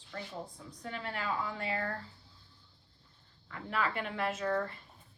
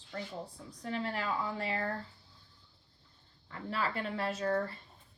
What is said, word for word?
Sprinkle some cinnamon out on there. I'm not going to measure